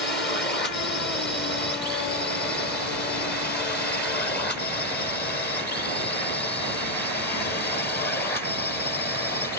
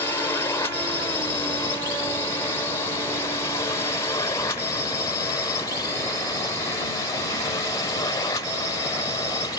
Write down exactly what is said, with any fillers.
(no speech)